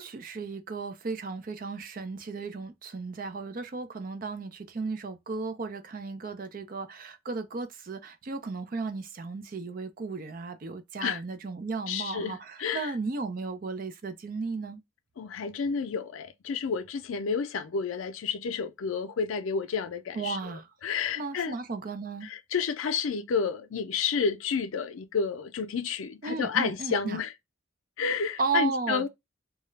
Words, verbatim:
曲是一个非常非常神奇的一种存在哈，有的时候可能当你去听一首歌，或者看一个的这个歌的歌词，就有可能会让你想起一位故人啊，比如家人的这种样貌哈。是。那你有没有过类似的经历呢？哦，还真的有哎，就是我之前没有想过，原来就是这首歌会带给我这样的感受。哇，是吗？是哪首歌呢？就是它是一个影视剧的一个主题曲，它叫嗯嗯嗯，《暗香》。哪《暗香》。哦。